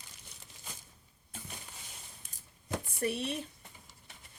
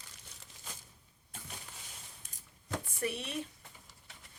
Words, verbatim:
Let's see.